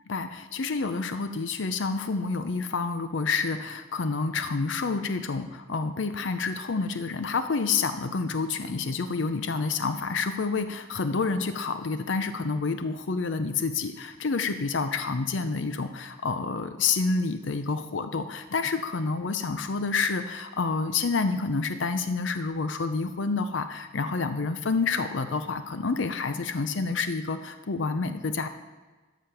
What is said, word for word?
白，其实有的时候的确像父母有一方，如果是可能承受这种呃背叛之痛的这个人，他会想的更周全一些，就会有你这样的想法，是会为很多人去考虑的，但是可能唯独忽略了你自己，这个是比较常见的一种呃心理的一个活动。但是可能我想说的是，呃，现在你可能是担心的是，如果说离婚的话，然后两个人分手了的话，可能给孩子呈现的是一个不完美的一个家